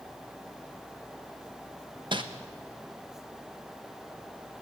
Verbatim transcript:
(no speech)